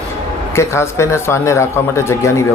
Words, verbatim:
કે ખાસ કરીને શ્વાનને રાખવા માટે જગ્યાની